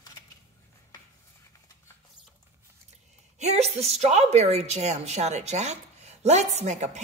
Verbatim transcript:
"Here's the strawberry jam," shouted Jack. "Let's make a